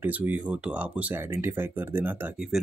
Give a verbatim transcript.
press हुई हो तो आप उसे आइडेंटिफाई कर देना, ताकि फिर